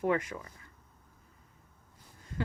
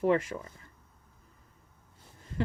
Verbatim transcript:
for sure.